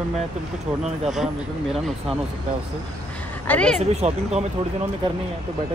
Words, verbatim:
मैं तुमको छोड़ना नहीं चाहता, क्योंकि मेरा नुकसान हो सकता है उससे। अरे वैसे भी शॉपिंग तो हमें थोड़ी दिनों में करनी है, तो बेटर